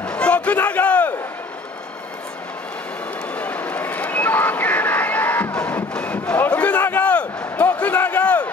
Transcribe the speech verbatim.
徳永徳永徳永